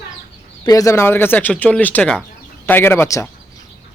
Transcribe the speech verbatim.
পেয়ে যাবেন আমাদের কাছে একশো চল্লিশ টাকা টাইগারের বাচ্চা।